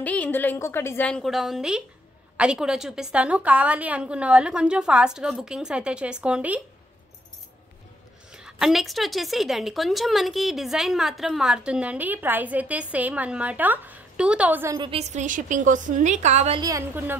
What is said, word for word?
ఇందులో ఇంకొక డిజైన్ కూడా ఉంది, అది కూడా చూపిస్తాను. కావాలి అనుకున్న వాళ్ళు కొంచెం ఫాస్ట్గా బుకింగ్స్ అయితే చేసుకోండి. అండ్ నెక్స్ట్ వచ్చేసి ఇదండి, కొంచెం మనకి డిజైన్ మాత్రం మారుతుందండి, ప్రైస్ అయితే సేమ్ అనమాట. Two thousand rupees free shipping వస్తుంది. కావాలి అనుకున్న